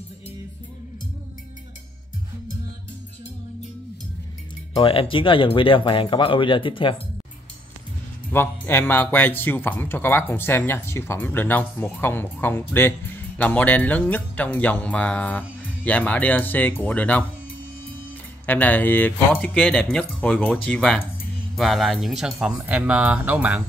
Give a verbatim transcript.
Rồi em Chiến có dừng video và hẹn các bác ở video tiếp theo. Vâng, em quay siêu phẩm cho các bác cùng xem nha. Siêu phẩm Denon một không một không D là model lớn nhất trong dòng mà giải mã đê a xê của Denon. Em này thì có thiết kế đẹp nhất, hồi gỗ chỉ vàng và là những sản phẩm em đấu mạng